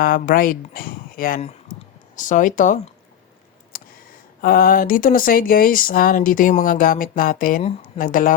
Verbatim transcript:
uh, bride. Yan. So ito, uh, dito na side guys, uh, nandito yung mga gamit natin. Nagdala